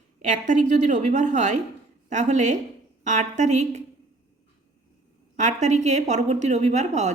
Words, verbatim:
এক তারিখ যদি রবিবার হয় তাহলে আট তারিখ আট তারিখে পরবর্তী রবিবার পাওয়া